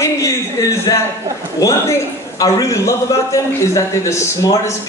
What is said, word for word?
Indians is that one thing I really love about them is that they're the smartest people.